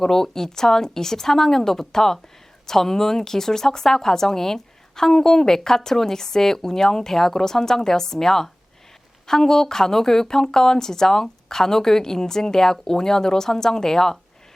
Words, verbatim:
으로 이천이십삼 학년도부터 전문 기술 석사 과정인 항공메카트로닉스 운영대학으로 선정되었으며 한국간호교육평가원 지정 간호교육인증대학 오 년으로 선정되어